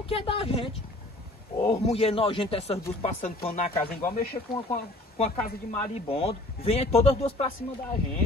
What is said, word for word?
O que é da gente? Ô, oh, mulher nojenta, essas duas passando pano na casa, igual mexer com a, com a, com a casa de maribondo. Vem todas as duas pra cima da gente.